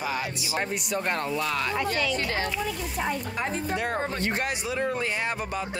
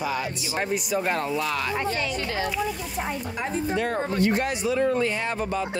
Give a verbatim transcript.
pots. Ivy still got a lot. I think. Yes, you did. I want to give it to Ivy. Ivy there, you guys literally have about the